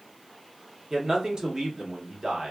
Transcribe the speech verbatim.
He had nothing to leave them when he died.